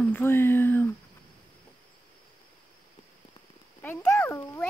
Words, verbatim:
안 보여요.